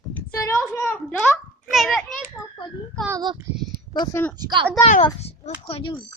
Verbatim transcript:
Серйозно? Да? Не, не виходимо. Дай вас, виходимо.